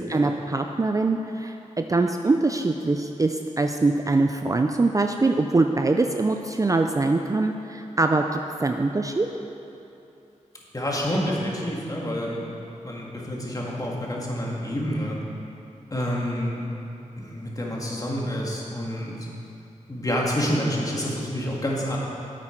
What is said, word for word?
einer Partnerin äh, ganz unterschiedlich ist als mit einem Freund zum Beispiel, obwohl beides emotional sein kann. Aber gibt es da 'n Unterschied? Ja, schon, definitiv, ne, weil man befindet sich ja noch mal auf 'ner ganz anderen Ebene, ähm, mit der man zusammen ist und ja, zwischenmenschlich ist das natürlich auch ganz an